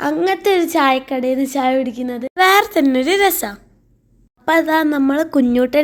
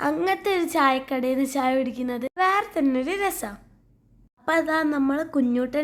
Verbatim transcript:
അങ്ങനത്തെ ഒരു ചായക്കടയിൽ നിന്ന് ചായ കുടിക്കുന്നത് വേറെ തന്നെ ഒരു രസമാണ്. അപ്പം അതാ നമ്മൾ കുഞ്ഞൂട്ടൻ